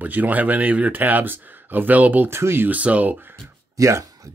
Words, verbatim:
but you don't have any of your tabs available to you. So yeah,